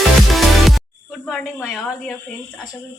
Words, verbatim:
good morning my all dear friends, আশা করি